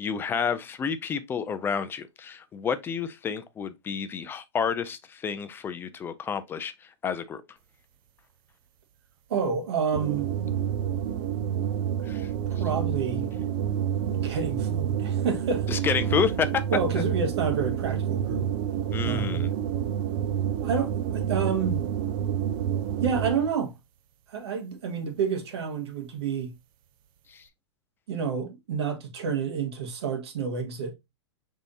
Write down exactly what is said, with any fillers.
You have three people around you. What do you think would be the hardest thing for you to accomplish as a group? Oh, um, probably getting food. Just getting food? Well, because it's not a very practical group. Mm. Um, I don't, um, yeah, I don't know. I, I, I mean, the biggest challenge would be, you know, not to turn it into Sartre's no exit